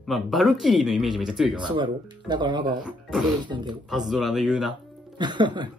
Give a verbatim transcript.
まあバルキリーのイメージめっちゃ強いけどな。そうやろ。だからなんか、そういう時点で。パズドラで言うな。